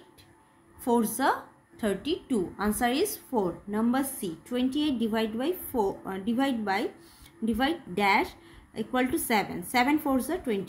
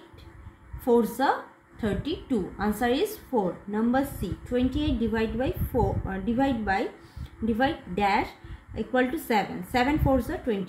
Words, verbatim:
four sa thirty-two. Answer is four. Number C. twenty-eight divided by four uh, divide by divide dash equal to seven. seven four sa twenty.